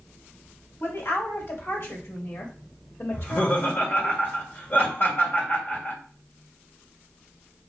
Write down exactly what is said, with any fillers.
When the hour of departure drew near, the maternal